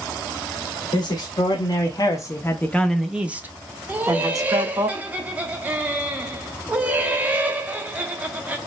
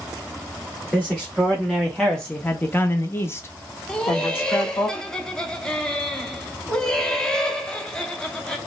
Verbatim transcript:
This extraordinary heresy had begun in the East and had spread all...